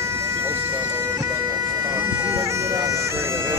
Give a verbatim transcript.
Most time I work on that spot. Straight ahead.